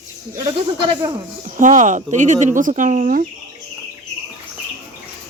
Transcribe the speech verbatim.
এটা গোসল করাবে এখন? হ্যাঁ, তো ঈদের দিন গোসল করাবো না?